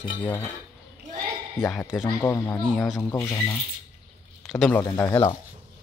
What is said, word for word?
thì giả hạt tiền trong câu mà ni ở trong câu rồi nó cái tôm lọt đèn đời hết rồi